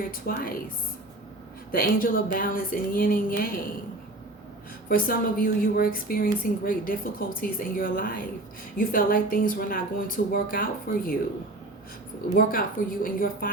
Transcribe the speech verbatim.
twice. The angel of balance in yin and yang. For some of you, you were experiencing great difficulties in your life. You felt like things were not going to work out for you. Work out for you in your finances.